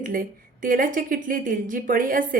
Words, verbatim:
तेलाच्या किटलीतील जी पळी असेल